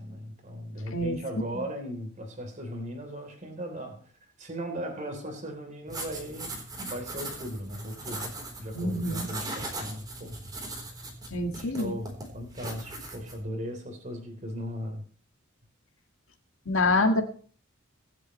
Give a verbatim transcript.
né? Então, de repente, Isso. agora, para as festas juninas, eu acho que ainda dá. Se não der para as festas juninas, aí vai ser outubro, né? Outubro, de acordo com a gente. É isso aí. Show, fantástico. Poxa, adorei essas tuas dicas, Nohara. Nada.